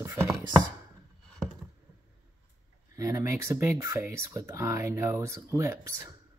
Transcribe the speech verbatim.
the face. And it makes a big face with eye, nose, lips.